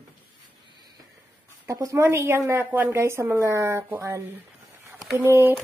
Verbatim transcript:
Tapos mo ni iyang nakuan guys sa mga kuan. Kini